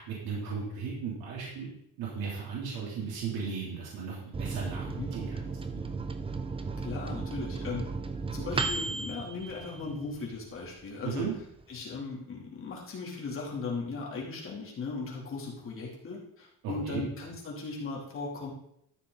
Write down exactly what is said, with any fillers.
mit 'nem konkreten Beispiel noch mehr veranschaulichen, 'n bisschen beleben, dass man noch besser nachvollziehen kann, was du meinst? Klar, natürlich. Ähm, zum Beispiel, ja, nehmen wir einfach mal 'n berufliches Beispiel. Also, Mhm. ich, ähm, m mache ziemlich viele Sachen dann, ja, eigenständig, ne, und habe große Projekte. Und Okay. dann kann es natürlich mal vorkommen